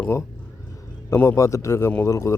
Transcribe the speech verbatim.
நம்ம பார்த்துட்டு இருக்க முதல் குதிரை